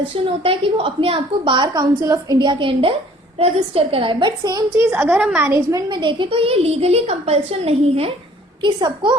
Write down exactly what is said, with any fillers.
question होता है कि वो अपने आप को बार काउंसिल ऑफ इंडिया के अंडर रजिस्टर कराए, बट सेम चीज़ अगर हम मैनेजमेंट में देखें तो ये लीगली कंपल्शन नहीं है कि सबको